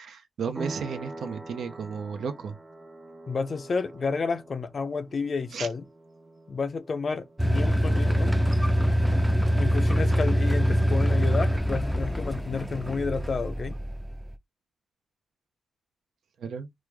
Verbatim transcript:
Dos meses en esto me tiene como loco. Vas a hacer gárgaras con agua tibia y sal. Vas a tomar miel con esto. Infusiones calientes pueden ayudar. Vas a tener que mantenerte muy hidratado, ¿ok? Claro.